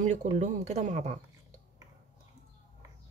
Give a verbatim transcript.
كلهم كده مع بعض.